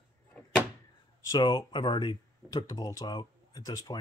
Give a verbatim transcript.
So I've already took the bolts out at this point.